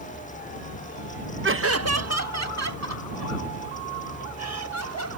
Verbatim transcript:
(no speech)